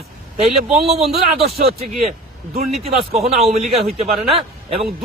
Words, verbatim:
তাইলে বঙ্গবন্ধুর আদর্শ হচ্ছে গিয়ে দুর্নীতিবাজ কখনো আওয়ামী লীগের হইতে পারে না এবং